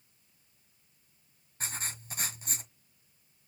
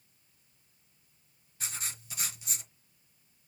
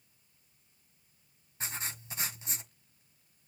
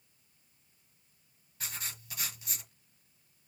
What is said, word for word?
(no speech)